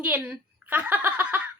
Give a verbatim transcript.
เย็นค่ะ